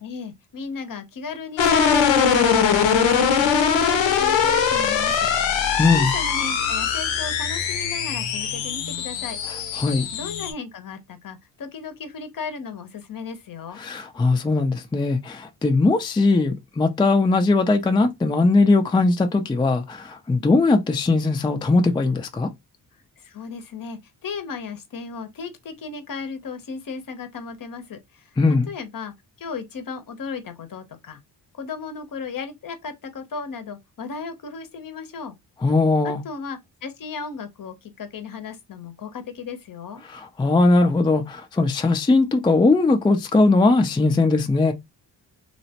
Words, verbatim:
ええ、みんなが気軽に。うん。小さなね、野生と楽しみながら続けてみてください。はい。どんな変化があったか、時々振り返るのもおすすめですよ。ああ、そうなんですね。で、もしまた同じ話題かなってマンネリを感じた時は、どうやって新鮮さを保てばいいんですか？そうですね。テーマや視点を定期的に変えると新鮮さが保てます。うん。例えば、今日一番驚いたこととか、子供の頃やりたかったことなど話題を工夫してみましょう。あああ。とは、写真や音楽をきっかけに話すのも効果的ですよ。ああ、なるほど。その写真とか音楽を使うのは新鮮ですね。